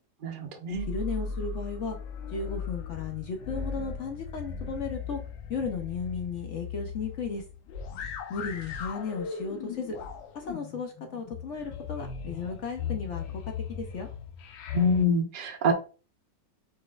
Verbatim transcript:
なるほどね。昼寝をする場合はじゅうごふんからにじゅっぷんほどの短時間にとどめると夜の入眠に影響しにくいです。無理に早寝をしようとせず、朝の過ごし方を整えることがリズム回復には効果的ですよ。うん。あ